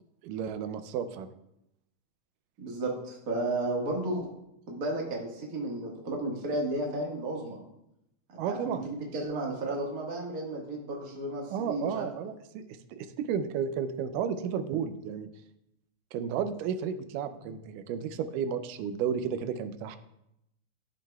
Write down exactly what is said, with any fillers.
الا لما اتصاب فعلا. بالظبط. ف وبرضه خد بالك يعني السيتي من تعتبر من الفرق اللي هي فاهم العظمى. انت اه عارف لما طبعا. تيجي تتكلم عن الفرق العظمى بقى ريال مدريد برشلونة اه السيتي مش اه عارف. اه لا السي- السيتي السيتي كانت كانت كانت كانت عقده ليفربول يعني. كانت عقده اي فريق بيتلعب، كانت كانت بتكسب اي ماتش، والدوري كده كده كان بتاعها.